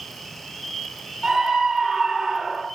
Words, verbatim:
(no speech)